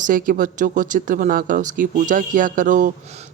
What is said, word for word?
से कि बच्चों को चित्र बनाकर उसकी पूजा किया करो।